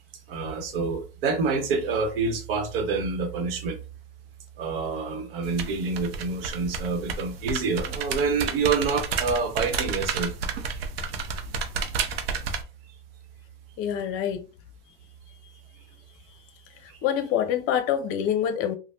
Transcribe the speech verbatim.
Uh, so that mindset uh, heals faster than the punishment. Um, I mean, dealing with emotions uh, become easier uh, when you are not uh, fighting yourself. Yeah, right. One important part of dealing with em-